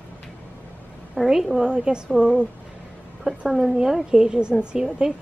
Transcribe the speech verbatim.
Alright, well I guess we'll put some in the other cages and see what they think.